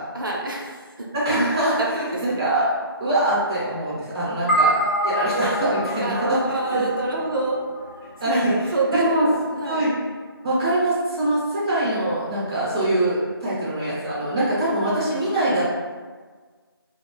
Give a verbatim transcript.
はいなんかうわーって思うんです。あのなんかやられたみたいな。ああなるほど。そうかります。はい。わかります。その世界のなんかそういうタイトルのやつ、あのなんか多分私見ないだ